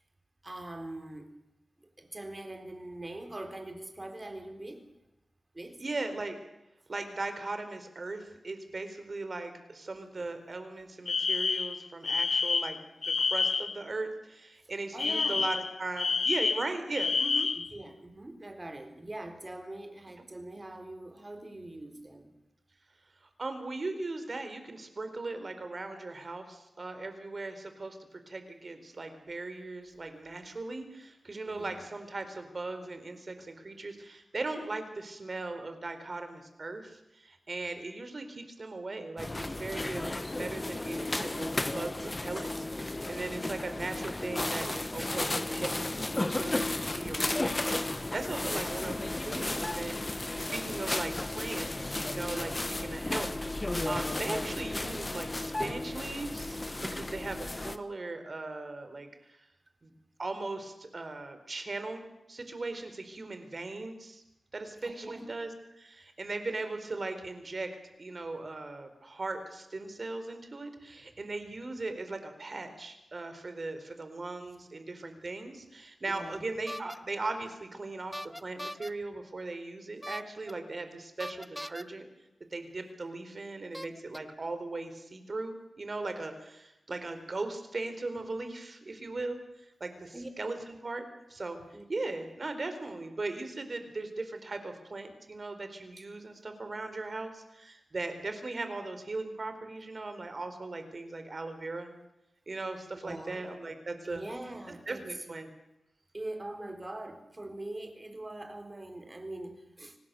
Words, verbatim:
Um, Tell me again the name, or can you describe it a little bit, please? Yeah, like like dichotomous earth, it's basically like some of the elements and materials from actual like the crust of the earth, and it's Oh used a lot of yeah, time. Yeah, you're right. Yeah. Mhm. yeah. Mm-hmm. I got it. Yeah, tell me, uh, tell me how you how do you use them? Um, when you use that, you can sprinkle it like around your house, uh, everywhere. It's supposed to protect against like barriers, like naturally, because you know, like some types of bugs and insects and creatures, they don't like the smell of dichotomous earth, and it usually keeps them away. Like it's very good. It's better than any type of bugs or pellets, and then it's like a natural thing that can also protect uh, whatever you see around you. That's also like one of the things. And then speaking of like plants, you know, like speaking of health, um, they actually use like spinach leaves because they have a similar uh like almost uh channel situation to human veins that a spinach leaf Okay. does. And they've been able to like inject, you know, uh heart stem cells into it, and they use it as like a patch uh for the for the lungs and different things. Now Yeah. again, they uh, they obviously clean off the plant material before they use it. Actually, like they have this special detergent that they dip the leaf in, and it makes it like all the way see through, you know, like a like a ghost phantom of a leaf, if you will, like the Yeah. skeleton part. So yeah, no, definitely. But you said that there's different type of plants, you know, that you use and stuff around your house that definitely have all those healing properties. You know, I'm like also like things like aloe vera, you know, stuff like Yeah. that. I'm like that's a that's Yeah. definitely a It's. twin. Eh, oh my God. For me, it was. I mean, I mean,